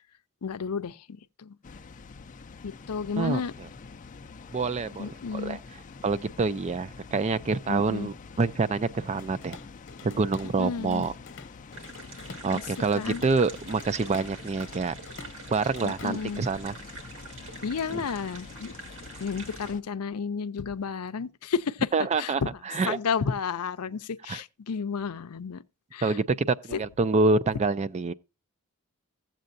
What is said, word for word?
Nggak dulu deh gitu. Gitu Oh, gimana? oke. Boleh, boleh, Mm-mm. boleh. Kalau gitu iya, kayaknya akhir tahun Mm-mm. rencananya ke sana deh, ke Gunung Bromo. Mm-mm. Oke, Asik kalau kan? gitu makasih banyak nih agak bareng lah nanti ke Mm-mm. sana. Iyalah, yang kita rencanainnya juga bareng. Masa gak bareng sih? Gimana? Kalau gitu kita Sip. tinggal tunggu tanggalnya nih.